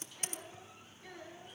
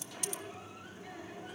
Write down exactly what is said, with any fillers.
(no speech)